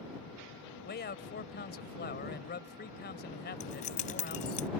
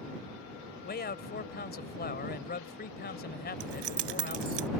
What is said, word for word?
Weigh out four pounds of flour and rub three pounds and a half of it with four ounces of